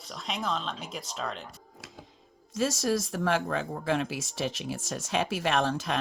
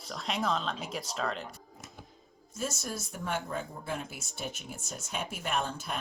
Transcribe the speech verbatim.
So hang on, let me get started. This is the mug rug we're going to be stitching. It says Happy Valentine's